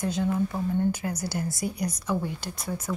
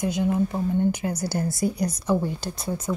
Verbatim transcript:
decision on permanent residency is awaited. So it's a